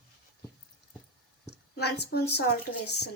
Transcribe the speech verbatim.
One spoon salt వేస్తున్నాను.